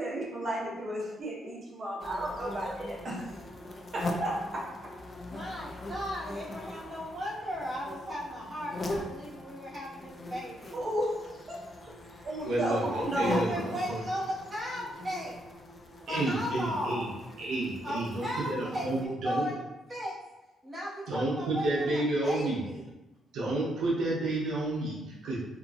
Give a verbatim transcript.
People like to do a skit each month. I don't know about that. My God, Abraham, no wonder I was having a hard time believing we were having this baby. Ooh. Oh, no, no. no. I've been waiting on the time today. Hey, hey, hey, hey, hey, don't put that on, don't, don't put that baby on me. Don't put that baby on me. Cause